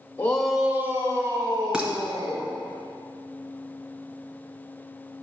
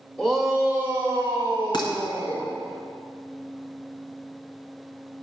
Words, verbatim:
Oh!